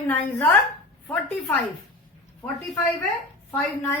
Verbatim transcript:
nine jar forty five, forty five है, five nine